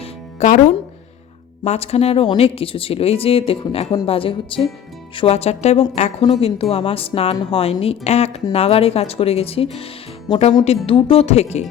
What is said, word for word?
কারণ মাঝখানে আরও অনেক কিছু ছিল। এই যে দেখুন এখন বাজে হচ্ছে সোয়া চারটা এবং এখনও কিন্তু আমার স্নান হয়নি, এক নাগাড়ে কাজ করে গেছি। মোটামুটি দুটো থেকে